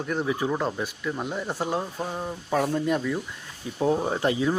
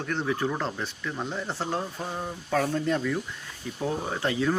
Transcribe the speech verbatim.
ഇത് വെച്ചോളൂ കേട്ടോ. ബെസ്റ്റ് നല്ല രസമുള്ള പഴം തന്നെയാണ് വ്യൂ. ഇപ്പോൾ തയ്യലും